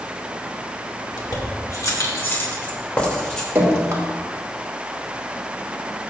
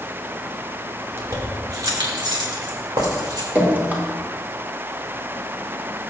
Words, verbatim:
(no speech)